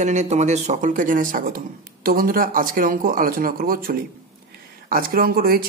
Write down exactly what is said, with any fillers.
চ্যানেলে তোমাদের সকলকে জানাই স্বাগতম। তো বন্ধুরা, আজকের অঙ্ক আলোচনা করব চলি। আজকের অঙ্ক রয়েছে